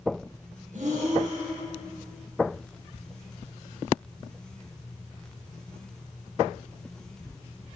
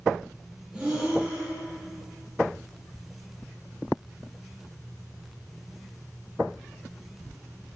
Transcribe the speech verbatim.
(no speech)